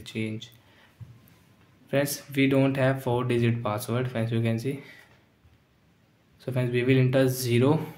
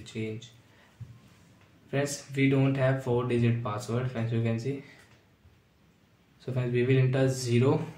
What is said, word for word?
change. Friends, we don't have four digit password. Friends, you can see. So friends, we will enter zero